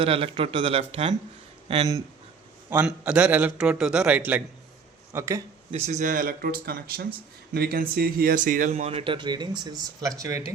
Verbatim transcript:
other electrode to the left hand and one other electrode to the right leg. Okay, this is a electrodes connections, and we can see here serial monitor readings is fluctuating.